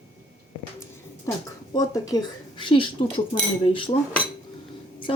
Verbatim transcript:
Так, от таких шість штучок в мене вийшло.